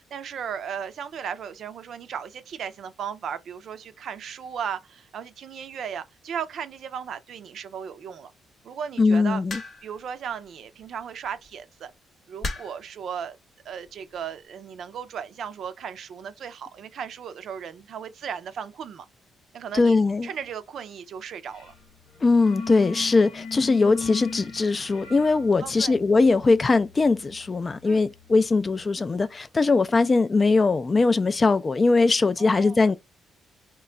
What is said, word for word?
但是，呃，相对来说，有些人会说你找一些替代性的方法儿，比如说去看书啊，然后去听音乐呀，就要看这些方法对你是否有用了。如果你觉得，嗯。比如说像你平常会刷帖子，如果说，呃，这个呃你能够转向说看书，那最好，因为看书有的时候人他会自然地犯困嘛，那可能你对。趁着这个困意就睡着了。嗯，对，是，就是尤其是纸质书。因为我哦，其实对。我也会看电子书嘛，因嗯。为微信读书什么的，但是我发现没有没有什么效果，因为手机还是哦。在